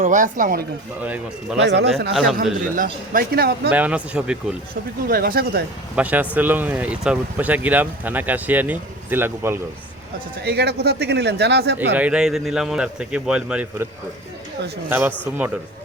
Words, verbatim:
ভাই আসসালামু আলাইকুম। ওয়ালাইকুম আসসালাম। ভাই ভালো আছেন? আলহামদুলিল্লাহ। ভাই কি নাম আপনার? ভাই আমার নাম শফিকুল। শফিকুল ভাই বাসা কোথায়? বাসা হলো ইচ্ছা উৎপাশা গ্রাম, থানা কাশিয়ানী, জেলা গোপালগঞ্জ। আচ্ছা আচ্ছা, এই গাড়িটা কোথা থেকে নিলেন জানা আছে আপনার? এই গাড়িটা এই নিলাম ওনার থেকে বয়লমারি ফরিদপুর, তাবাসসুম মোটর।